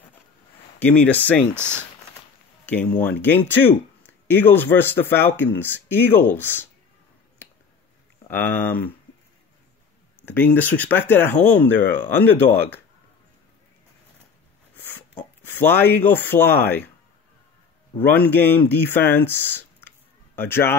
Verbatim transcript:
Give me the Saints. Game one. Game two. Eagles versus the Falcons. Eagles. Um, they're being disrespected at home. They're an underdog. F fly, Eagle, fly. Run game, defense, a job.